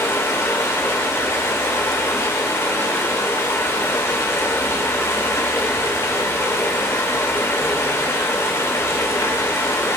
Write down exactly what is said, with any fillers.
(no speech)